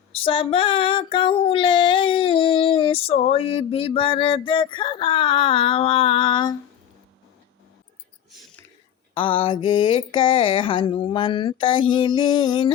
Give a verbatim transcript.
सब कहूले सोई बिबर देखरावा। आगे कै हनुमंत ही लीन